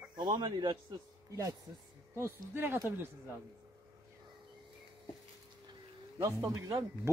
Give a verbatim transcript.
Tamamen ilaçsız. İlaçsız, tozsuz. Direkt atabilirsiniz ağzınıza. Nasıl, tadı güzel mi?